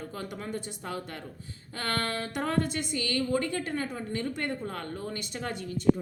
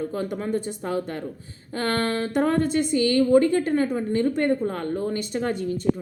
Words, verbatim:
కొంతమంది వచ్చేసి తాగుతారు. తర్వాత వచ్చేసి ఒడిగట్టినటువంటి నిరుపేద కులాల్లో నిష్టగా జీవించేటువంటి